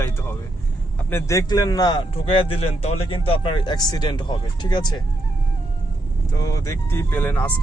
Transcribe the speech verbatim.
যাইতে হবে। আপনি দেখলেন না, ঢুকাইয়া দিলেন, তাহলে কিন্তু আপনার অ্যাক্সিডেন্ট হবে। ঠিক আছে, তো দেখতেই পেলেন আজকে